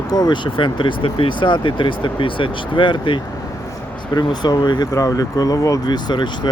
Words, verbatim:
Шифен триста п'ятдесят, триста п'ятдесят чотири з примусовою гідравлікою, Ловол двісті сорок чотири.